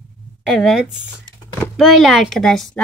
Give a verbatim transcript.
Evet. Böyle arkadaşlar.